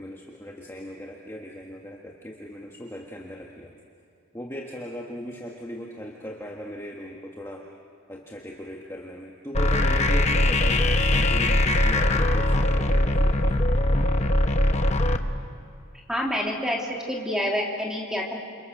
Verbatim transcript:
मैंने उसको थोड़ा डिज़ाइन वगैरह किया, डिज़ाइन वगैरह करके फिर मैंने उसको घर के अंदर रख लिया। वो भी अच्छा लगा, तो वो भी शायद थोड़ी बहुत हेल्प कर पाएगा मेरे रूम को थोड़ा अच्छा डेकोरेट करने में। तो हाँ, मैंने तो ऐसे कुछ डी आई वाई नहीं किया था।